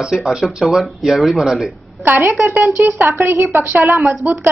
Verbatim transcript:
असे अशोक चव्हाण यावेळी म्हणाले. कार्यकर्त्यांची साखळी ही पक्षाला मजबूत